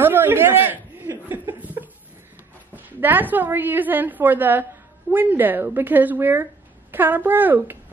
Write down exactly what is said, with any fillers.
Hold on, get it? That's what we're using for the window because we're kind of broke.